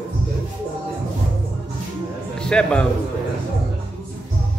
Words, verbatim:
Isso é bom.